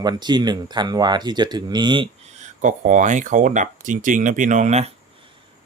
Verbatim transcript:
วันที่หนึ่งธันวาที่จะถึงนี้ก็ขอให้เขาดับจริงๆนะพี่น้องนะ